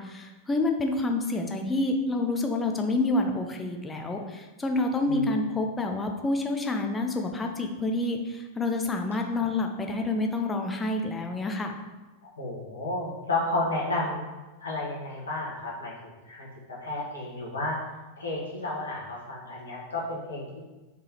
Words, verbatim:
เฮ้ย มันเป็นความเสียใจที่เรารู้สึกว่า เราจะไม่มีวันโอเคอีกแล้ว จนเราต้องมีการอืม พบแบบว่าผู้เชี่ยวชาญด้านสุขภาพจิต เพื่อที่เราจะสามารถนอนหลับไปได้โดยไม่ต้องร้องไห้อีกแล้ว เงี้ยค่ะ โอ้โฮ แล้วเขาแนะนำอะไรยังไงบ้างอะครับ? หมายถึงทางจิตแพทย์เอง หรือว่าเพลงที่เราหามาฟัง อันเนี้ยก็เป็นเพลงที่